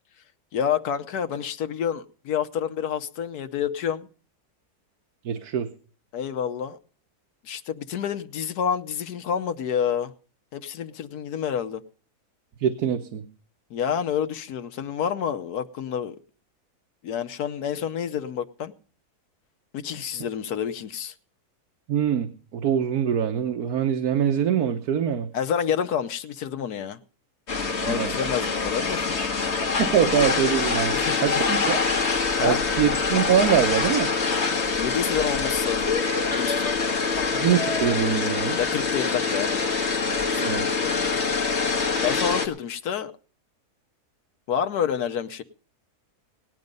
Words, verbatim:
Ya kanka ben işte biliyorsun bir haftadan beri hastayım, evde yatıyorum. Geçmiş olsun. Eyvallah. İşte bitirmedim, dizi falan dizi film kalmadı ya. Hepsini bitirdim gidim herhalde. Tükettin hepsini. Yani öyle düşünüyorum. Senin var mı aklında? Yani şu an en son ne izledim bak ben? Vikings izledim mesela, Vikings. Hmm, o da uzundur yani. Hemen, izle, hemen izledin mi onu? Bitirdin mi hemen? Yani zaten yarım kalmıştı, bitirdim onu ya. Normal izlemezdim o kadar da. O kadar söyleyeyim yani. Kaç yapmış ya? Ha? altı yedi sezon falan galiba değil mi? yedi sezon olması lazım. Yanlış mı? Uzun çıktı dediğim gibi yani. Ya kırk değil dakika yani. Yani. Ben sonra bitirdim işte. Var mı öyle önereceğim bir şey?